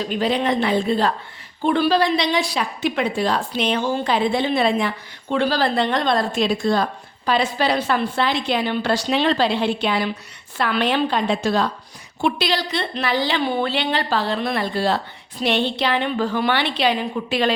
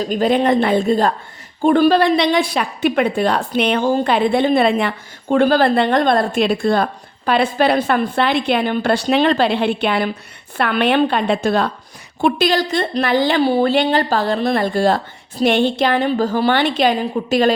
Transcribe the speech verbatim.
വിവരങ്ങൾ നൽകുക, കുടുംബ ബന്ധങ്ങൾ ശക്തിപ്പെടുത്തുക, സ്നേഹവും കരുതലും നിറഞ്ഞ കുടുംബ ബന്ധങ്ങൾ വളർത്തിയെടുക്കുക, പരസ്പരം സംസാരിക്കാനും പ്രശ്നങ്ങൾ പരിഹരിക്കാനും സമയം കണ്ടെത്തുക, കുട്ടികൾക്ക് നല്ല മൂല്യങ്ങൾ പകർന്നു നൽകുക, സ്നേഹിക്കാനും ബഹുമാനിക്കാനും കുട്ടികളെ